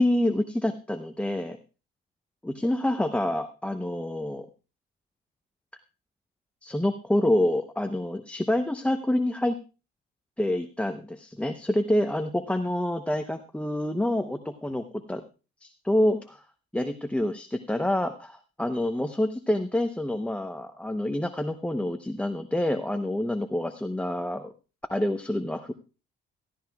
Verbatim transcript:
にうちだったので、うちの母が、あの、その頃、あの、芝居のサークルに入っていたんですね。それで、あの、他の大学の男の子たちとやり取りをしてたら、あの、もうその時点で、その、まあ、あの、田舎の方のうちなので、あの、女の子がそんな、あれをするのはふ